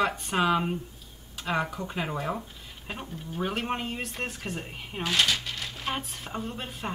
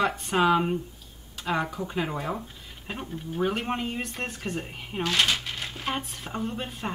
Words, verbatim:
Got some uh, coconut oil. I don't really want to use this because it, you know, adds a little bit of fat.